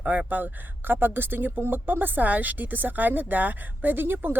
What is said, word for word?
or pag, kapag gusto nyo pong magpamassage dito sa Canada, pwede nyo pong